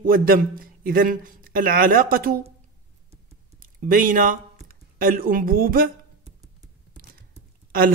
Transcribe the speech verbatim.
والدم. إذن العلاقة بين الأنبوب